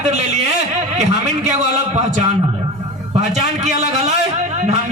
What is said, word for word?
ले लिए कि हम इनके अलग पहचान है, पहचान की अलग अलग